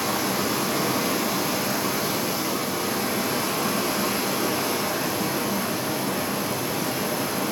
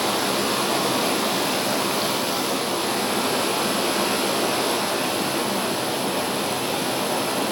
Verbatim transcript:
(no speech)